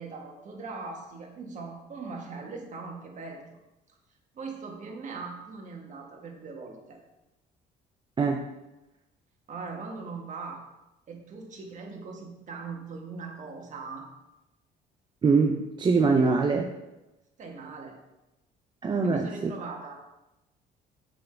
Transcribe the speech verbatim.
tanto drastica, insomma un macello, e stava anche peggio. Poi sto P M A non è andata per due volte. Eh. Allora, quando non va e tu ci credi così tanto in una cosa, mm, ci rimani male. Stai male. Eh, vabbè, mi sono sì. ritrovata